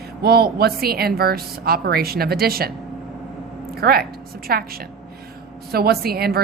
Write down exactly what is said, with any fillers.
Well, what's the inverse operation of addition? Correct, subtraction. So what's the inverse